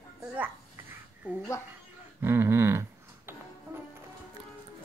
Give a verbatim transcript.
Угу.